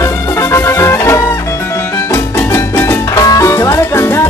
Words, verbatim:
Se van a cantar.